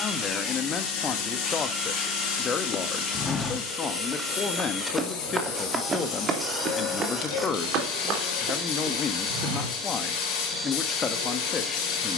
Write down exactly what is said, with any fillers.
found there an immense quantity of dogfish, very large and so strong that four men could with difficulty kill them, and numbers of birds, which, having no wings, could not fly, and which fed upon fish.